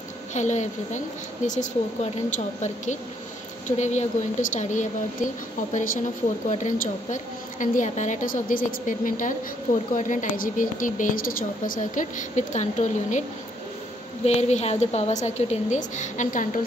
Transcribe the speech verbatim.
Hello everyone, this is four quadrant chopper kit. Today we are going to study about the operation of four quadrant chopper, and the apparatus of this experiment are four quadrant I G B T based chopper circuit with control unit, where we have the power circuit in this and control